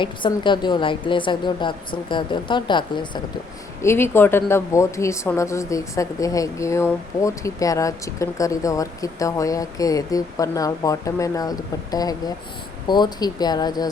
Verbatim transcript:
Light ਪਸੰਦ ਕਰਦੇ ਹੋ ਲਾਈਟ ਲੈ ਸਕਦੇ ਹੋ, ਡਾਰਕ ਪਸੰਦ ਕਰਦੇ ਹੋ ਤਾਂ ਡਾਰਕ ਲੈ ਸਕਦੇ ਹੋ। ਇਹ ਵੀ ਕਾਟਨ ਦਾ ਬਹੁਤ ਹੀ ਸੋਹਣਾ ਤੁਸੀਂ ਦੇਖ ਸਕਦੇ ਹੈਗੇ ਹੋ, ਬਹੁਤ ਹੀ ਪਿਆਰਾ ਚਿਕਨਕਾਰੀ ਦਾ ਵਰਕ ਕੀਤਾ ਹੋਇਆ, ਘੇਰੇ ਦੇ ਉੱਪਰ ਨਾਲ ਬਾਟਮ ਹੈ, ਨਾਲ ਦੁਪੱਟਾ ਹੈਗਾ, ਬਹੁਤ ਹੀ ਪਿਆਰਾ ਜਿਹਾ